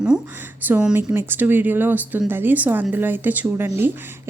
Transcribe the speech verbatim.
So మీకు next వీడియోలో వస్తుంది అది, సో అందులో అయితే చూడండి.